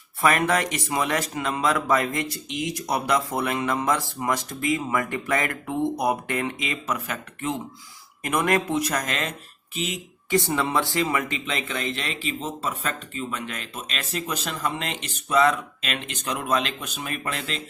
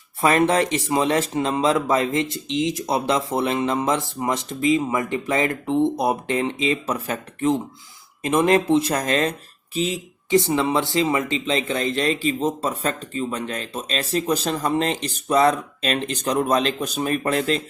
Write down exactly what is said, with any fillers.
Find the smallest number by which each of the following numbers must be multiplied to obtain a perfect cube. इन्होंने पूछा है कि किस number से multiply कराई जाए कि वो परफेक्ट क्यूब बन जाए। तो ऐसे क्वेश्चन हमने स्क्वायर एंड स्क्वायर रूट वाले क्वेश्चन में भी पढ़े थे।